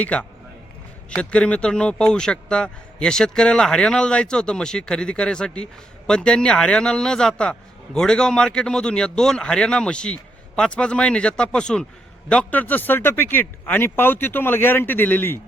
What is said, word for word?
का शेतकरी मित्रांनो पाहू शकता, या शेतकऱ्याला हरियाणाला जायचं होतं म्हशी खरेदी करायसाठी, पण त्यांनी हरियाणाला न जाता घोडेगाव मार्केटमधून या दोन हरियाणा म्हशी पाच पाच महिन्याच्या तपासून डॉक्टरचं सर्टिफिकेट आणि पावती तुम्हाला गॅरंटी दिलेली